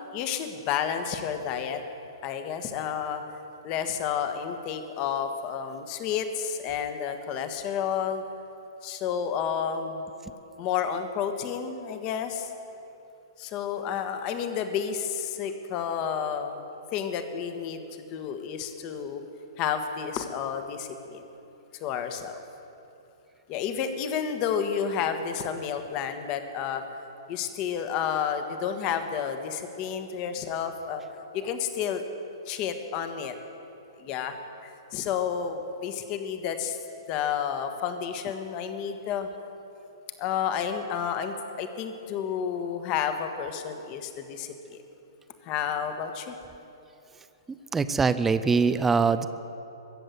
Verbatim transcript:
You should balance your diet, I guess. Uh, less uh, intake of um, sweets and uh, cholesterol. So um, more on protein, I guess. So uh, I mean the basic uh, thing that we need to do is to have this uh, discipline to ourselves. Yeah, even even though you have this uh, meal plan, but uh, you still uh, you don't have the discipline to yourself. Uh, you can still cheat on it. Yeah. So basically, that's the foundation I need. Uh, uh, I uh, I'm I think to have a person is the discipline. How about you? Exactly. We uh,